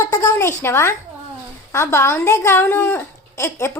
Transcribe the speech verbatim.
కొత్త గౌన్ వేసినావా? బాగుందే గౌను. ఎప్పుడు